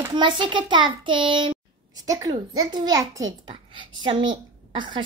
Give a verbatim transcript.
את מה שכתבתם. תסתכלו, זאת טביעת אצבע. שמי החשוב.